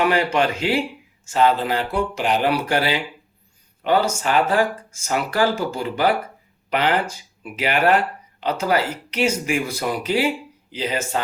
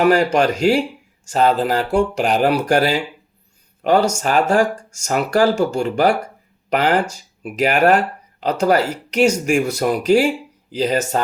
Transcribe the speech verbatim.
समय पर ही साधना को प्रारंभ करें और साधक संकल्प पूर्वक पाँच, ग्यारह अथवा इक्कीस दिवसों की यह